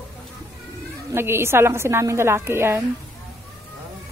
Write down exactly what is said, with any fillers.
Nag-iisa lang kasi namin lalaki yan.